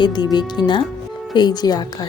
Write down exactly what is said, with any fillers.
দিবে কিনা। এই যে আকাশ।